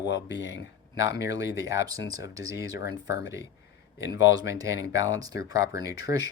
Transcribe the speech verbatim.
well-being, not merely the absence of disease or infirmity. It involves maintaining balance through proper nutrition,